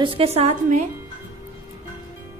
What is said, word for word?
इसके साथ में